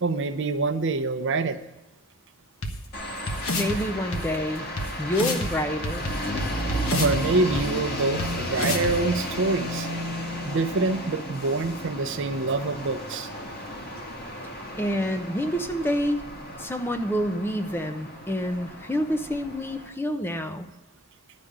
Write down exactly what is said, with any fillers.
Or maybe one day you'll write it. Maybe one day you'll write it. Or maybe we'll both write our own stories, different but born from the same love of books. And maybe someday someone will read them and feel the same we feel now.